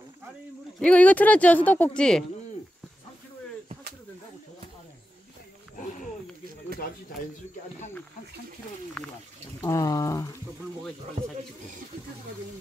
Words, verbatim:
이거 이거 틀었죠? 수도꼭지. 삼 킬로에 삼 킬로 된다고 이거 잠시 자연스럽게 한 한 삼 킬로를 들어왔어. 아. 불 먹어야지 빨리 사진 찍고.